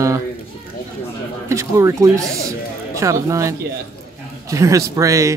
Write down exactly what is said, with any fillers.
Uh, Pitch Blue Recluse, Shot of Night, Generous Spray,